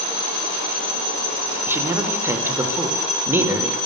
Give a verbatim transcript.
It should never be fed to the full, neither